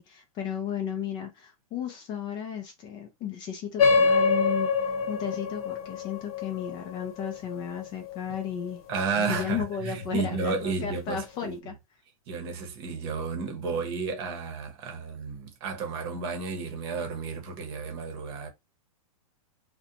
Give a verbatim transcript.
Pero bueno, mira, justo ahora este, necesito tomar un, un tecito porque siento que mi garganta se me va a secar y, y ya no Ah, voy a poder y yo, hablar, no sé, y yo hasta pues, afónica. yo neces- y yo voy a, a, a tomar un baño y irme a dormir porque ya de madrugada